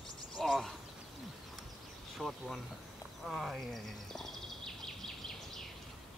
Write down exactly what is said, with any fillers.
Oh, short one. Oh, yeah, yeah.